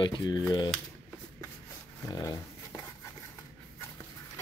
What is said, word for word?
like your uh, uh,